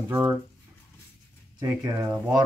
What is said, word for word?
Convert, take a water